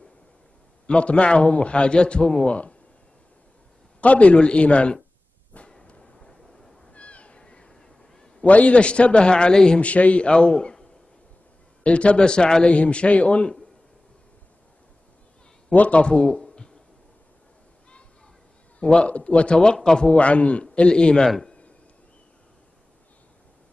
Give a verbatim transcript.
مطمعهم وحاجتهم وقبلوا الإيمان. وإذا اشتبه عليهم شيء أو التبس عليهم شيء وقفوا وتوقفوا عن الإيمان.